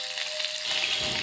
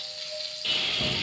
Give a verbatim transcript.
(no speech)